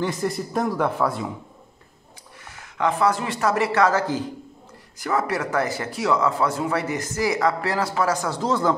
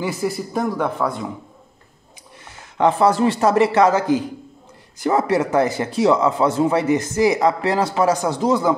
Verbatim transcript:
necessitando da fase um. A fase um está brecada aqui. Se eu apertar esse aqui, ó, a fase um vai descer apenas para essas duas lâmpadas.